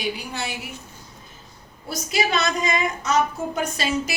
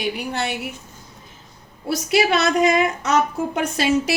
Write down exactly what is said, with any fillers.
Saving आएगी। उसके बाद है आपको परसेंटेज